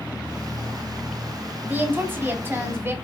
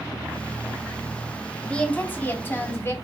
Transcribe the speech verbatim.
The intensity of tones varies.